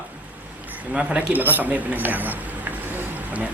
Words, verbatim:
เห็นไหมภารกิจเราก็สำเร็จเป็นหนึ่งอย่างแล้วตอนนี้